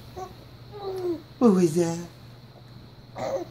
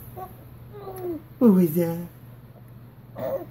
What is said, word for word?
What was that?